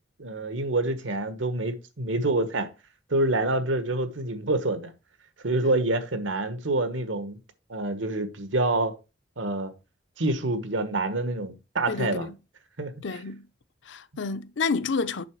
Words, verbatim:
呃，英国之前都没没做过菜，都是来到这之后自己摸索的，所以说也很难做那种呃，就是比较呃技术比较难的那种大对对对菜吧。对，嗯，那你住的城